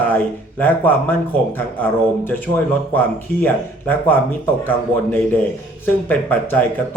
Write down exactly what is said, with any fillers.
และความมั่นคงทางอารมณ์จะช่วยลดความเครียดและความวิตกกังวลในเด็กซึ่งเป็นปัจจัยกระตุ้น